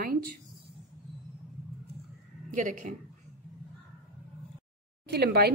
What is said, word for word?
ये देखें की लंबाई